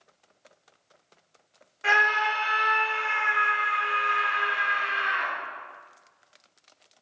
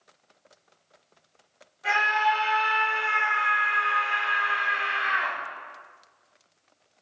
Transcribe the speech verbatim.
(no speech)